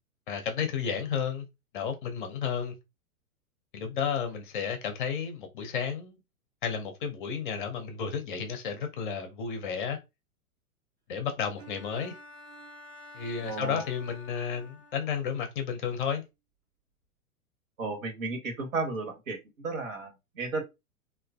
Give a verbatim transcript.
và cảm thấy thư giãn hơn, đầu óc minh mẫn hơn. Thì lúc đó mình sẽ cảm thấy một buổi sáng hay là một cái buổi nào đó mà mình vừa thức dậy thì nó sẽ rất là vui vẻ để bắt đầu một ngày mới. Thì, à, sau đó Ồ, thì mình, à, đánh răng rửa mặt như bình thường thôi. ồ, mình mình nghĩ cái phương pháp vừa rồi bạn kể cũng rất là nghe rất